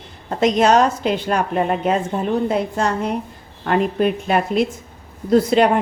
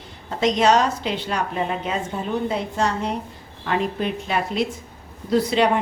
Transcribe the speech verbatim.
आता या स्टेजला आपल्याला गॅस घालवून द्यायचा आहे आणि पीठ लागलीच दुसऱ्या